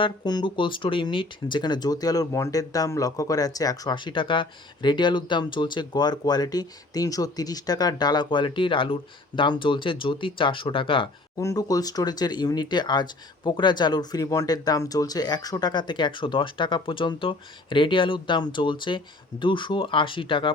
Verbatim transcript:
Kundu cold store unit, যেখানে জ্যোতি আলুর বন্ডের দাম লক্ষ্য করা যাচ্ছে একশো আশি টাকা। রেডি আলুর দাম চলছে গড় কোয়ালিটি তিনশো তিরিশ টাকা, ডালা কোয়ালিটির আলুর দাম চলছে জ্যোতি চারশো টাকা। কুন্ডু কোল্ড স্টোরেজের ইউনিটে আজ পোকরাজ আলুর ফ্রি বন্ডের দাম চলছে একশো টাকা থেকে একশো দশ টাকা পর্যন্ত। রেডি আলুর দাম চলছে দুশো আশি টাকা